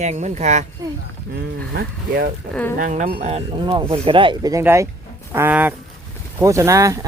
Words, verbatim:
แข่งมันค่ะอืมมาเดี๋ยวนั่งน้ำน้องๆเพิ่นก็ได้เป็นจังไดอ่าโฆษณา